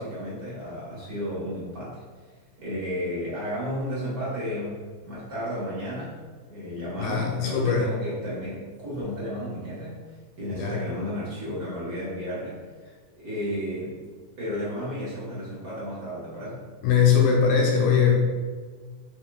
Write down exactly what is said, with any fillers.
básicamente ha, ha sido un empate. Eh, hagamos un desempate más tarde o mañana. Eh, llamamos, Ah, porque ahorita súper. tengo que terminar, justo me está llamando mi nieta y necesita que Ya. le mande un archivo que me olvidé de enviarle. Eh, pero llámame y hacemos el desempate más tarde, ¿te parece? Me súper parece. Oye,